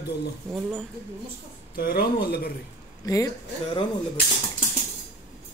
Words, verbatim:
والله والله طيران ولا بري؟ ايه؟ طيران ولا بري؟